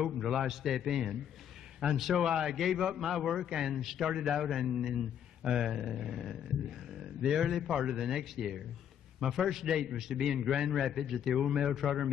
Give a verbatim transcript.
open till I step in. And so I gave up my work and started out, and in uh, the early part of the next year, my first date was to be in Grand Rapids at the old Mail Trotter